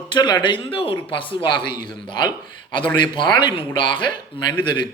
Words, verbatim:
தொற்றல் அடைந்த ஒரு பசுவாக இருந்தால் அதனுடைய பாலின் ஊடாக மனிதருக்கு